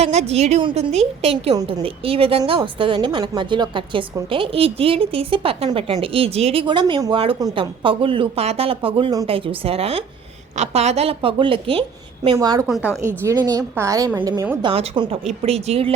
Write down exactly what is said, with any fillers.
విధంగా జీడి ఉంటుంది, టెంకి ఉంటుంది. ఈ విధంగా వస్తుందండి మనకు మధ్యలో కట్ చేసుకుంటే. ఈ జీడి తీసి పక్కన పెట్టండి. ఈ జీడి కూడా మేము వాడుకుంటాం. పగుళ్ళు, పాదాల పగుళ్ళు ఉంటాయి చూసారా, ఆ పాదాల పగుళ్ళకి మేము వాడుకుంటాం. ఈ జీడిని పారేయమండి, మేము దాచుకుంటాం. ఇప్పుడు ఈ జీడి